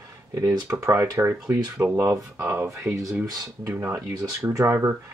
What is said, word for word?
It is proprietary. Please, for the love of Jesus, do not use a screwdriver.